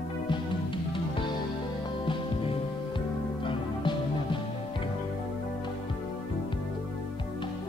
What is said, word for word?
(no speech)